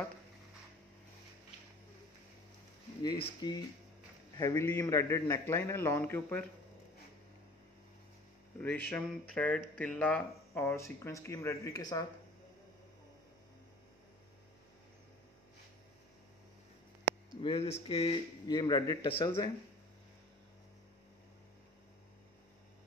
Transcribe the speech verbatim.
ये इसकी heavily embroidered neckline है लॉन के ऊपर, रेशम थ्रेड तिल्ला और सीक्वेंस की एम्ब्रॉयडरी के साथ। वे इसके ये एम्ब्रॉयडर्ड टसल्स हैं।